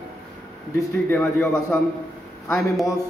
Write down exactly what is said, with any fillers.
District Dhemaji of Assam. I am a most